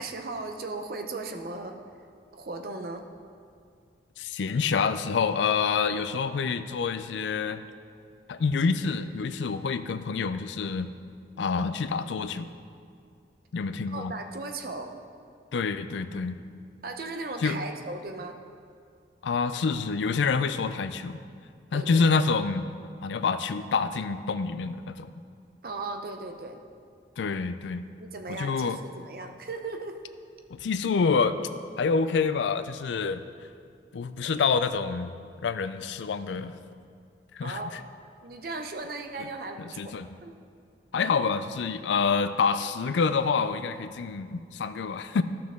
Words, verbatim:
时候就会做什么活动呢？闲暇的时候，呃，有时候会做一些。有一次，有一次我会跟朋友就是啊、去打桌球，你有没有听哦，打过？桌球，对对对，啊，就是那种就台球，对吗？啊，是是，有些人会说台球，那对对，就是那种啊，你要把球打进洞里面的那种。哦哦，对对对，对对，你怎么我就样？技术怎么样？我技术还 OK 吧，就是不不是到那种让人失望的哦，你这样说，那应该就还不错。的水准，还好吧，就是呃打十个的话，我应该可以进三个吧。